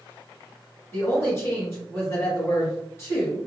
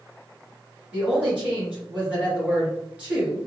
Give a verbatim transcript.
The only change was that at the word to,